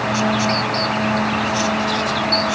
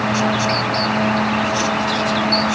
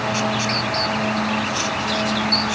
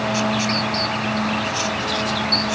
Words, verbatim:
(no speech)